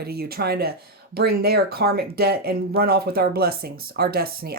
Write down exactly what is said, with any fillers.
to you, trying to bring their karmic debt and run off with our blessings, our destiny.